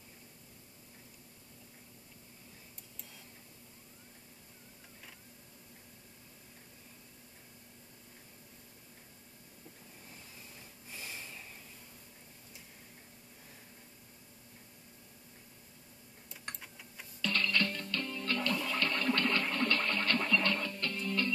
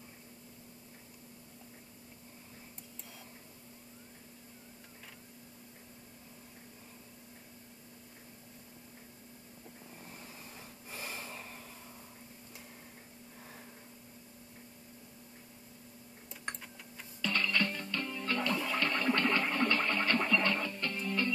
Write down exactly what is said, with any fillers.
(no speech)